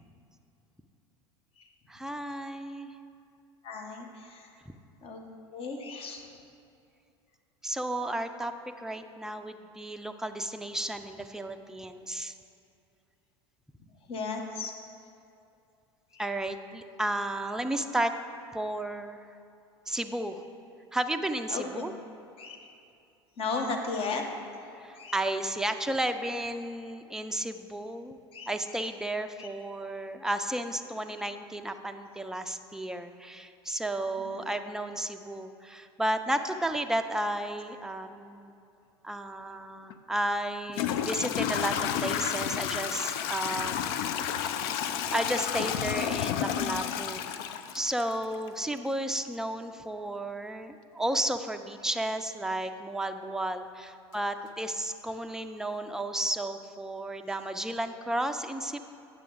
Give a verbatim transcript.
Hi. Okay. So our topic right now would be local destination in the Philippines. Yes. All right. l- Uh, let me start for Cebu. Have you been in Cebu? Okay. No, not yet. I see. Actually, I've been in Cebu. I stayed there for uh, since twenty nineteen up until last year. So I've known Cebu, but not totally that I um uh I visited a lot of places. I just um I just stayed there in Lapu-Lapu. So Cebu is known for also for beaches like Mualbual, but it is commonly known also for the Magellan Cross in Cebu.